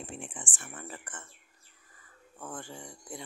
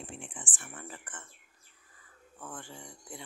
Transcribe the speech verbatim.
पीने का सामान रखा और फिर